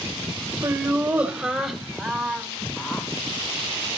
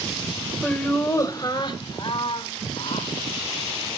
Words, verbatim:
Ru ha.